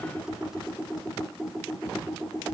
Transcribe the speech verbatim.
(no speech)